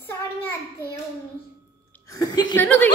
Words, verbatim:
साड़ियां दे उन्नी मैनू